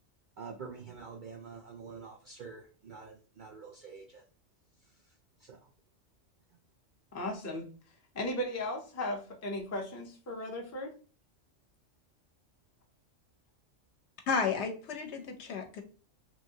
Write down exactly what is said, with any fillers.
uh, Birmingham, Alabama. I'm a loan officer, not a, not a real estate agent. So. Awesome. Anybody else have any questions for Rutherford? Hi, I put it in the chat.